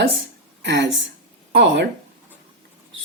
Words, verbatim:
as as or